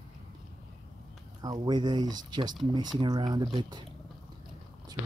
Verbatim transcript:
Our weather is just messing around a bit.